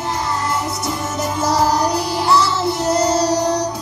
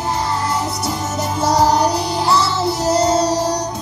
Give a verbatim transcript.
to the glory of you.